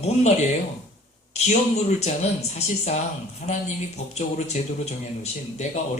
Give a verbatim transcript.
뭔 말이에요? 기업 누를 자는 사실상 하나님이 법적으로 제도로 정해놓으신 내가 어린